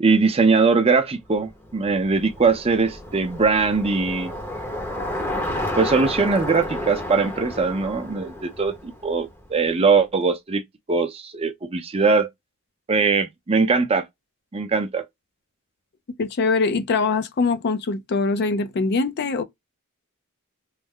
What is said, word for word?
y diseñador gráfico. Me dedico a hacer este brand y pues soluciones gráficas para empresas, ¿no? De, de todo tipo, eh, logos, trípticos, eh, publicidad. Eh, me encanta, me encanta. Qué chévere. ¿Y trabajas como consultor, o sea, independiente? O...